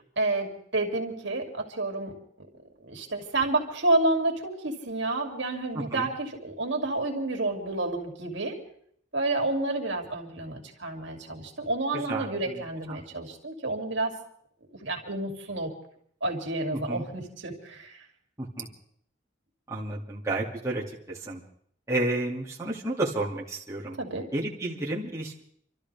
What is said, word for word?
Eee, dedim ki, atıyorum, ııı, işte, "Sen bak şu alanda çok iyisin ya, yani, hani, Hı bir hı. dahaki ş ona daha uygun bir rol bulalım." gibi, böyle, onları biraz ön plana çıkarmaya çalıştım. Onu o anlamda Güzel, güzel. yüreklendirmeye çalıştım ki onu biraz, ya, unutsun o acıyı en Hı azından hı. onun için. Hı hı. Anladım, gayet güzel açıkçası. Emm, sana şunu da sormak istiyorum. Tabii. Geri bildirim iliş